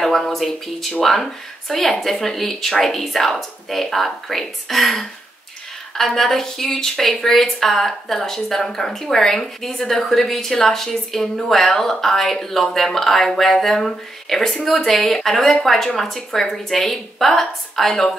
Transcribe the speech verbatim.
The other one was a peachy one. So yeah, definitely try these out. They are great. Another huge favorite are the lashes that I'm currently wearing. These are the Huda Beauty lashes in Noel. I love them. I wear them every single day. I know they're quite dramatic for every day, but I love